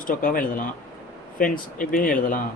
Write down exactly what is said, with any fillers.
ஸ்டாக்காகவும் எழுதலாம், ஃபென்ஸ் இப்படியும் எழுதலாம்.